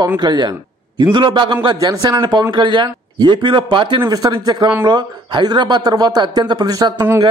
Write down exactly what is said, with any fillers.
పవన్ కళ్యాణ్. ఇందులో భాగంగా జనసేనాని పవన్ కళ్యాణ్ ఏపీలో పార్టీని విస్తరించే క్రమంలో హైదరాబాద్ తర్వాత అత్యంత ప్రతిష్టాత్మకంగా